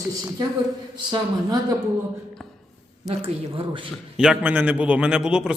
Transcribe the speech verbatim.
Сентябрь, саме треба було на Київ гроші. Як мене не було? Мене було просто